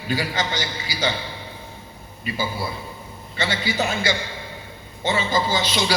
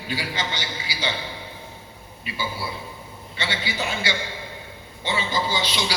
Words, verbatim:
dengan apa yang kita di Papua. Karena kita anggap orang Papua saudara.